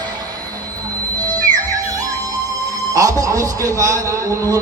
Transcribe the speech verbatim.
अब उसके बाद उन्होंने